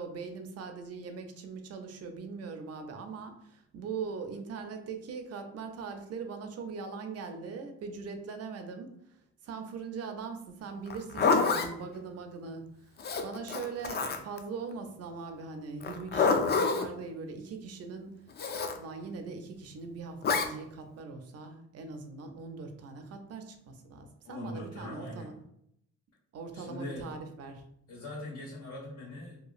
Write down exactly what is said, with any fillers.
Beynim sadece yemek için mi çalışıyor bilmiyorum abi ama bu internetteki katmer tarifleri bana çok yalan geldi ve cüretlenemedim. Sen fırıncı adamsın, sen bilirsin bagını magını. Bana şöyle fazla olmasın ama abi hani yirmi kişi değil, böyle iki kişinin, lan yine de iki kişinin bir hafta yiyeceği katmer olsa en azından on dört tane katmer çıkması lazım. Sen bana bir tane ortalama, ortalama bir tarif ver. E zaten geçen aradın beni.